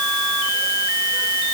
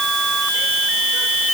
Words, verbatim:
(no speech)